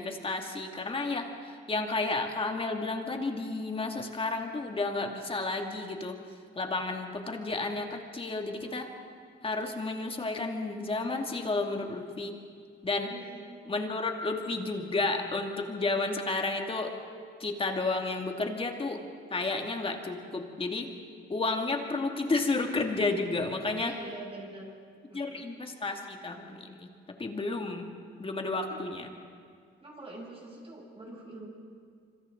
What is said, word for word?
investasi, karena ya yang kayak Kak Amel bilang tadi, di masa sekarang tuh udah nggak bisa lagi gitu, lapangan pekerjaan yang kecil, jadi kita harus menyesuaikan zaman sih kalau menurut Lutfi. Dan menurut Lutfi juga untuk zaman sekarang itu kita doang yang bekerja tuh kayaknya nggak cukup, jadi uangnya perlu kita suruh kerja juga, makanya kejar investasi tahun ini, tapi belum belum ada waktunya. Nah kalau investasi tuh, waduh,